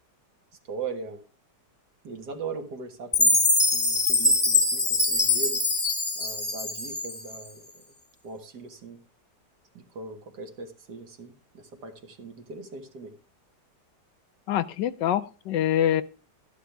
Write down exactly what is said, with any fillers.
história. Eles adoram conversar com, com turistas, assim, com estrangeiros, a, dar dicas, dar um auxílio, assim, de qualquer espécie que seja, assim. Essa parte eu achei muito interessante também. Ah, que legal. É...